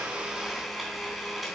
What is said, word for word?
(no speech)